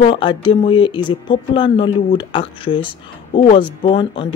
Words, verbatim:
Bimbo Ademoye is a popular Nollywood actress who was born on the